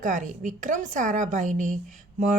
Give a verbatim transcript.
કાર્ય વિક્રમ સારાભાઈને મળ